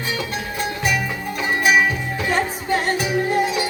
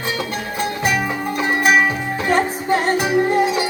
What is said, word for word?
Dert bende.